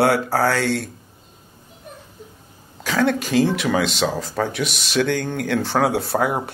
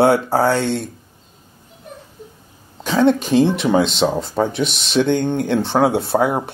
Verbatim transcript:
But I kind of came to myself by just sitting in front of the fireplace